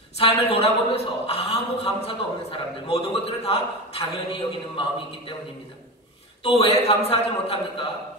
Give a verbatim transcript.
삶을 돌아보면서 아무 감사가 없는 사람들, 모든 것들을 다 당연히 여기는 마음이 있기 때문입니다. 또 왜 감사하지 못합니까?